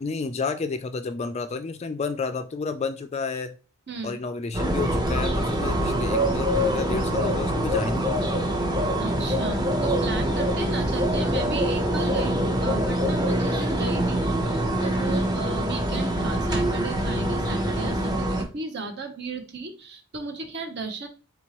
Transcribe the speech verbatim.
नहीं, जाके देखा था जब बन रहा था, लेकिन उस टाइम बन रहा था, अब तो पूरा बन चुका है और हुँ। इनॉग्रेशन भी हो चुका है, तो फिर मैं एक एक मतलब हो गया, डेढ़ साल हो गया उसको, मैं जा ही नहीं पाया। अच्छा, तो प्लान करते हैं ना, चलते हैं। मैं भी एक बार गई हूँ अ, पटना में दर्शन गई थी। तो वो अ, वीकेंड था, सैटरडे था, आई गेस सैटरडे या संडे, तो इतनी ज़्यादा भीड़ थी, तो मुझे खैर दर्शन